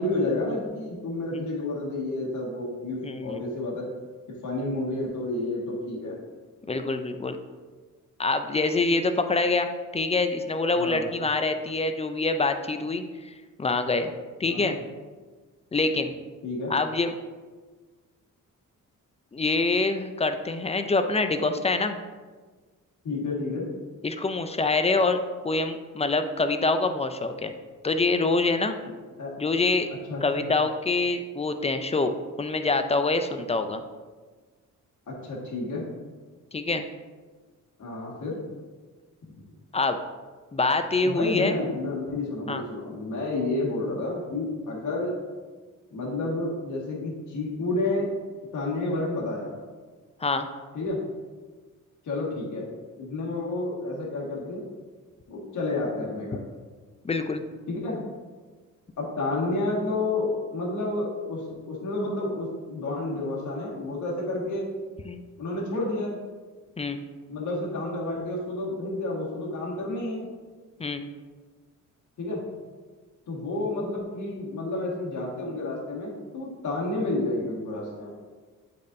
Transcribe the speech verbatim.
हो जाएगा ना कि तुम मेरे पीछे क्यों कर रहे थे, ये सब वो, क्योंकि हम्म। ऑब्वियस सी बात है कि फनी मूवी है तो ये तो ठीक है। बिल्कुल बिल्कुल। आप जैसे ये तो पकड़ा गया, ठीक है, इसने बोला वो हाँ लड़की वहां रहती है, जो भी है बातचीत हुई, वहां गए, ठीक है। हाँ लेकिन ठीक है। अब ये ये करते हैं जो अपना डिकोस्टा है ना, ठीक है ठीक है। इसको मुशायरे और पोयम मतलब कविताओं का बहुत शौक है। तो ये रोज है ना, अ- जो ये अच्छा अच्छा कविताओं के वो होते हैं शो, उनमें जाता होगा या सुनता होगा, अच्छा ठीक है। ठीक है। हाँ फिर। अब बात ये भाई हुई है। मैं, मैं मेरी सुनो हाँ। मेरी सुनो, मैं ये बोल रहा था कि अगर मतलब जैसे कि चीकू ने तान्या के बारे में बताया, हाँ। ठीक है, चलो ठीक है, इतने में वो ऐसा क्या करते हैं, वो चले जाते हैं अपने घर, बिल्कुल। ठीक है। अब तान्या तो मतलब उस उसने तो मतलब उस डॉन डिगोस्टा ने वो तो ऐसे करके उन्होंने छोड़ दिया, हम्म। मतलब उसने काम करवा के उसको तो भेज दिया, वो उसको तो काम करना ही है, हम्म। ठीक है। तो वो मतलब कि मतलब ऐसे ही जाते होंगे रास्ते में, तो तान्या मिल जाएगी उनको रास्ते में,